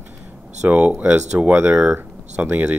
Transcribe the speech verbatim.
So as to whether something is a